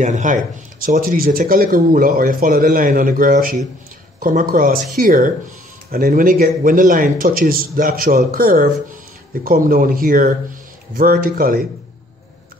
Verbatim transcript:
and high. So what you do is you take a little ruler or you follow the line on the graph sheet, come across here, and then when you get when the line touches the actual curve, you come down here vertically